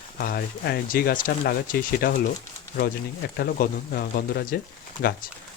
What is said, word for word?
আর যে গাছটা আমি লাগাচ্ছি সেটা হলো রজনী, একটা হলো গন্ধ গন্ধরাজের গাছ।